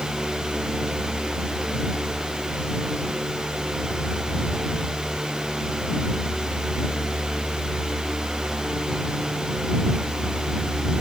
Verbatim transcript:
(no speech)